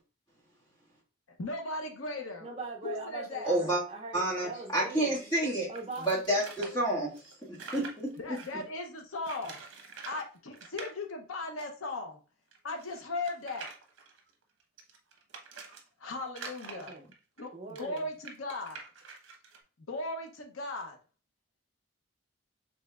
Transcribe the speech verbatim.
Nobody greater. Nobody greater. Who said that? Ovana. I can't sing it, but that's the song. that, that is the song. I see if you can find that song. I just heard that. Hallelujah. Glory, Glory to God. Glory to God.